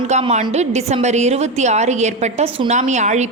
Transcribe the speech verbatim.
நான்காம் ஆண்டு டிசம்பர் இருபத்தி ஆறு ஏற்பட்ட சுனாமி ஆழி